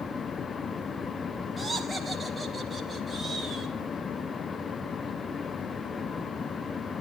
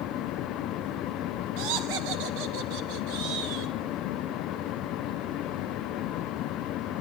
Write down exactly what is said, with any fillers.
(no speech)